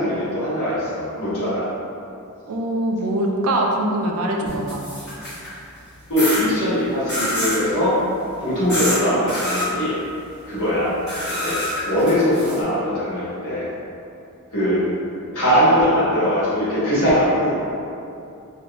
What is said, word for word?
생각이 또 하나가 있어. 뭔지 알아? 어, 뭘까? 궁금해. 말해줘봐. 또 미션 임파서블에서 공통적으로 나오는 장면이 그거야. 원에서부터 나오는 장면인데 그 가루를 만들어가지고 이렇게 그 사람을